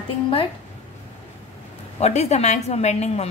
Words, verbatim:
nothing but what is the maximum bending moment?